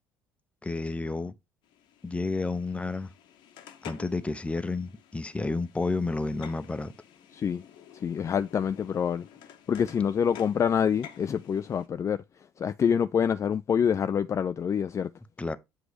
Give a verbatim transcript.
que yo llegue a un Ara antes de que cierren y si hay un pollo me lo vendan más barato. Sí, sí, es altamente probable. Porque si no se lo compra nadie, ese pollo se va a perder. Sabes que ellos no pueden hacer un pollo y dejarlo ahí para el otro día, ¿cierto? Claro,